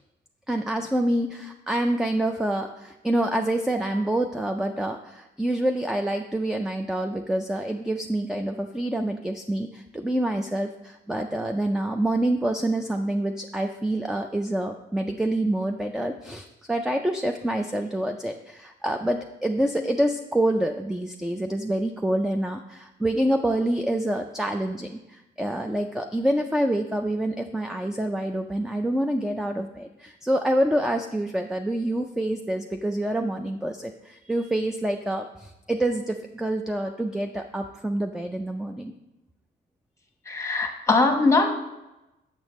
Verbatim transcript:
And as for me, I am kind of a, you know, as I said, I'm both, uh, but uh, usually I like to be a night owl because uh, it gives me kind of a freedom, it gives me to be myself. But uh, then uh, morning person is something which I feel uh, is uh, medically more better, so I try to shift myself towards it. Uh, but it, this it is cold these days, it is very cold, and uh, waking up early is uh, challenging. Uh, like uh, even if I wake up, even if my eyes are wide open, I don't want to get out of bed. So I want to ask you, Shweta, do you face this because you are a morning person? Do you face like uh, it is difficult uh, to get up from the bed in the morning? Um, not